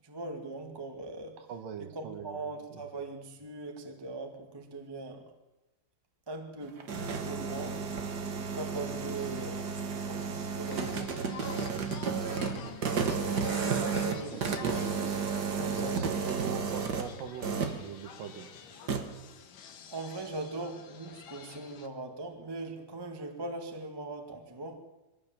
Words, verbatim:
Tu vois, je dois encore euh, les Travailler, travailler. comprendre, travailler dessus, et cetera pour que je devienne un peu autonome, capable C'est mon favori, le, le paddle. En vrai, j'adore plus que aussi le marathon, mais je- quand même, je vais pas lâcher le marathon, tu vois.